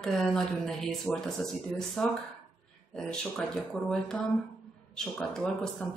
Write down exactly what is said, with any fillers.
Nagyon nehéz volt az az időszak, sokat gyakoroltam, sokat dolgoztam.